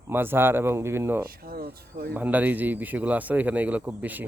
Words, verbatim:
মাঝার এবং বিভিন্ন ভান্ডারি যে বিষয়গুলো আছে এখানে এগুলো খুব বেশি।